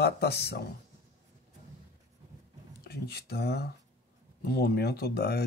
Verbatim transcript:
Dilatação. A gente está no momento da